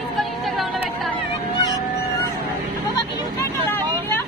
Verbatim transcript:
Instagram లో పెట్టాలి.